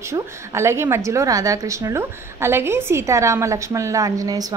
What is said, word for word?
అలాగే మధ్యలో రాధాకృష్ణులు, అలాగే సీతారామ లక్ష్మణుల ఆంజనేయ స్వామి